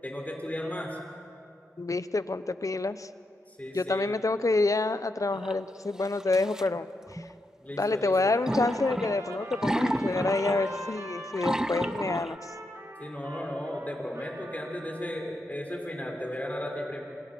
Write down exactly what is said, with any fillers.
Tengo que estudiar más. Viste, ponte pilas. Sí, Yo sí. también me tengo que ir a, a trabajar, entonces bueno, te dejo, pero Listo, dale, te voy a dar un chance de que de pronto te pongas a estudiar ahí a ver si, si después me ganas. Sí, no, no, no, te prometo que antes de ese, ese final te voy a ganar a ti primero.